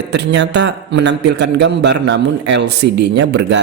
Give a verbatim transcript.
ternyata menampilkan gambar namun L C D-nya bergerak.